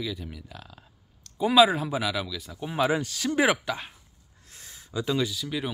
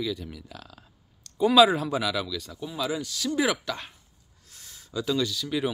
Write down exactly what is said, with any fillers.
게 됩니다. 꽃말을 한번 알아보겠습니다. 꽃말은 신비롭다. 어떤 것이 신비로운